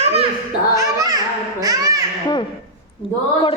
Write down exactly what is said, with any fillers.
ಕೊಡ್ತೀನಿ